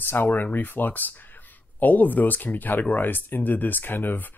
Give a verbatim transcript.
sour and reflux. All of those can be categorized into this kind of